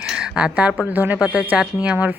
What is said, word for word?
আর তারপরে ধনেপাতার চাটনি আমার